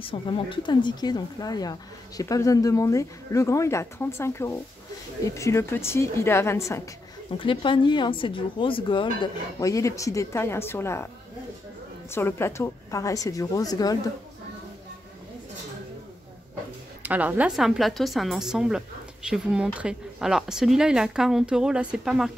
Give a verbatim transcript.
Ils sont vraiment tout indiqués, donc là, il y a, j'ai pas besoin de demander. Le grand, il est à trente-cinq euros. Et puis le petit, il est à vingt-cinq. Donc les paniers, hein, c'est du rose gold. Vous voyez les petits détails hein, sur, la, sur le plateau. Pareil, c'est du rose gold. Alors là, c'est un plateau, c'est un ensemble. Je vais vous montrer. Alors celui-là, il est à quarante euros. Là, c'est pas marqué